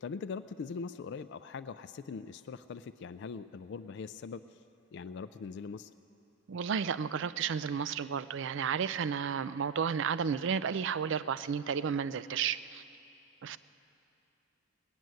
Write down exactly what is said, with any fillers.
طب أنتِ جرّبتِ تنزلي مصر قريب أو حاجة وحسّيتِ إن الصورة اختلفت؟ يعني هل الغُربة هي السبب؟ يعني جرّبتِ تنزلي مصر؟ والله لأ، ما جرّبتش أنزل مصر برضه، يعني عارف أنا موضوع إن عدم نزولي أنا بقى لي حوالي أربع سنين تقريبًا ما نزلتش. ف